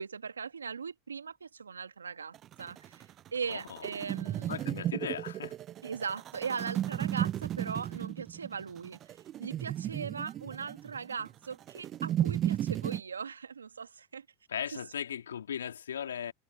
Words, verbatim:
perché alla fine a lui prima piaceva un'altra ragazza e oh, ehm, ha cambiato idea. Esatto, e all'altra ragazza però non piaceva lui, gli piaceva un altro ragazzo che, a cui piacevo io. Non so se pensa a te che combinazione